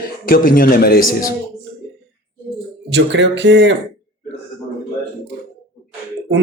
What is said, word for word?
¿Qué opinión le merece eso? Yo creo que